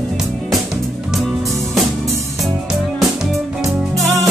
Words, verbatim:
(no speech)